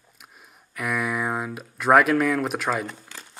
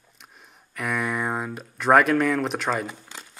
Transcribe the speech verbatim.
And Dragon Man with a trident.